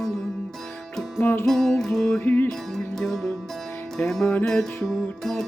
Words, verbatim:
Tutmaz oldu hiçbir yanım, emanet şu tatlı